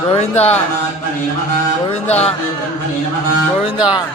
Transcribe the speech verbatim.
Govinda Govinda Govinda